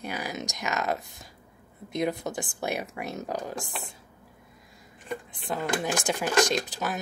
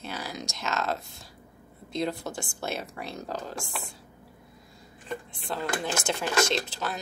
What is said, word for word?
and have a beautiful display of rainbows. So, and there's different shaped ones.